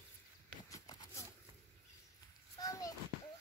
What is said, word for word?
Mommy,